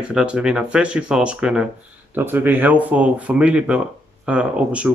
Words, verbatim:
Dat we weer naar festivals kunnen. Dat we weer heel veel familie uh, op bezoek